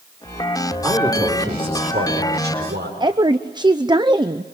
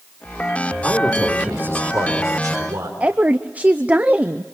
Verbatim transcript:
I will tell you this is hard. Edward, she's dying.